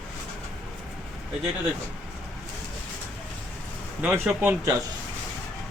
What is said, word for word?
এই যে এটা দেখুন নয়শো পঞ্চাশ।